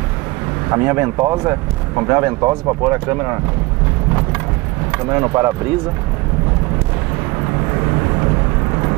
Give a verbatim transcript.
a minha ventosa, comprei uma ventosa para pôr a câmera, a câmera no para-brisa.